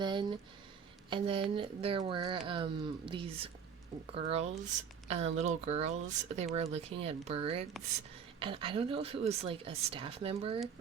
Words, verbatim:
then and then there were um these girls, uh, little girls. They were looking at birds, and I don't know if it was like a staff member